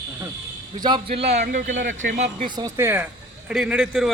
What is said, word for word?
ಬಿಜಾಪುರ ಜಿಲ್ಲಾ ಅಂಗವಿಕಲರ ಕ್ಷೇಮಾಭಿವೃದ್ಧಿ ಸಂಸ್ಥೆಯ ಅಡಿ ನಡೆಯುತ್ತಿರುವ